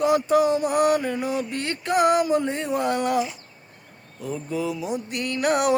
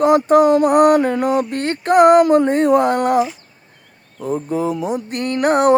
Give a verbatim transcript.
কত মান নবী কামলিওয়ালা, ওগো মদিনা।